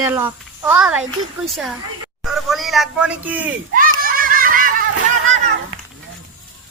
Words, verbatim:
ও ভাই ঠিক কইছ তোর বলি লাগবো নাকি